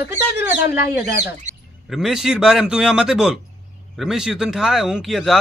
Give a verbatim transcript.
कितना दिन में थान लाही जाता रमेश बारे में तू यहाँ मत बोल। रमेश तन ठाए हूँ कि